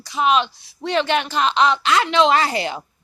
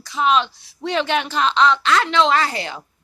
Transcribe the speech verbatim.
called, we have gotten called, uh, I know I have.